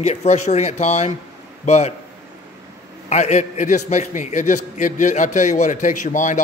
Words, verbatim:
get frustrating at times, but I, it, it just makes me, it just, it, I tell you what, it takes your mind off.